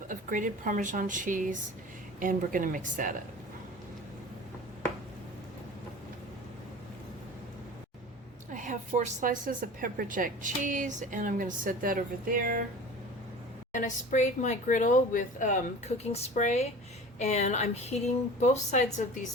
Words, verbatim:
of grated Parmesan cheese, and we're going to mix that up. I have four slices of pepper jack cheese, and I'm going to set that over there. And I sprayed my griddle with um, cooking spray, and I'm heating both sides of these